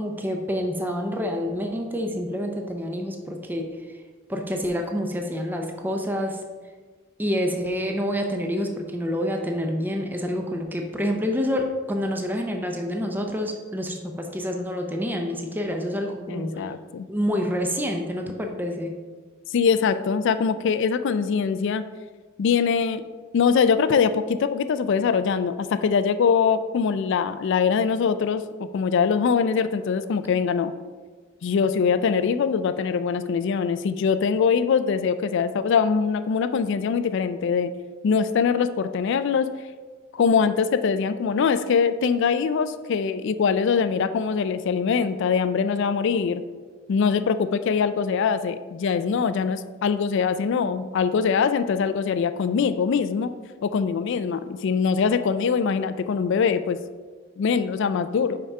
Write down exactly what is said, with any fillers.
como que pensaban realmente y simplemente tenían hijos porque, porque así era como se hacían las cosas. Y ese no voy a tener hijos porque no lo voy a tener bien, es algo con lo que, por ejemplo, incluso cuando nació la generación de nosotros, nuestros papás quizás no lo tenían ni siquiera, eso es algo Exacto. muy reciente, ¿no te parece? Sí, exacto. O sea, como que esa conciencia viene, no o sé, sea, yo creo que de a poquito a poquito se fue desarrollando, hasta que ya llegó como la, la era de nosotros, o como ya de los jóvenes, ¿cierto? Entonces, como que venga, no. Yo si voy a tener hijos, los voy a tener en buenas condiciones. Si yo tengo hijos, deseo que sea esta, o sea, una, como una conciencia muy diferente de no es tenerlos por tenerlos, como antes que te decían como no, es que tenga hijos que igual eso se mira cómo se, le, se alimenta, de hambre no se va a morir, no se preocupe que ahí algo se hace, ya es no, ya no es algo se hace, no, algo se hace, entonces algo se haría conmigo mismo o conmigo misma. Si no se hace conmigo, imagínate con un bebé, pues menos, o sea, más duro.